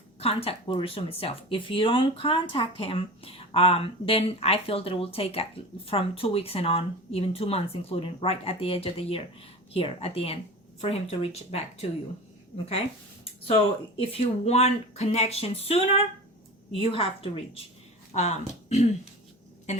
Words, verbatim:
contact will resume itself. If you don't contact him, um, then I feel that it will take from two weeks and on, even two months, including right at the edge of the year here at the end, for him to reach back to you. Okay, so if you want connection sooner, you have to reach. Um, and